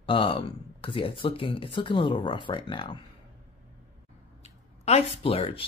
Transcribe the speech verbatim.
Um, cause yeah, it's looking, it's looking a little rough right now. I splurged.